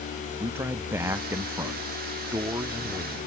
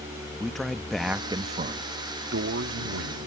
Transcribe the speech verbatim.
We tried back and front, doors and windows.